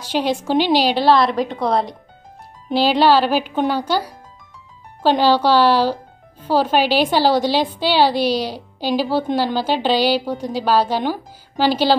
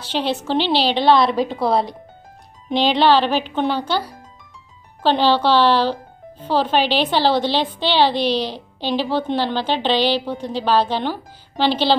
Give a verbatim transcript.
చేసేసుకుని నీడలో ఆరబెట్టుకోవాలి. నీడలో ఆరబెట్టుకున్నాక కొన్ని ఒక ఫోర్ ఫైవ్ డేస్ అలా వదిలేస్తే అది ఎండిపోతుంది అనమాట, డ్రై అయిపోతుంది బాగాను. మనకి ఇలా